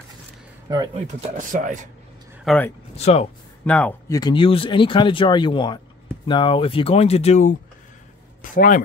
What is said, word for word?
All right, let me put that aside. All right, so now you can use any kind of jar you want. Now, if you're going to do primer,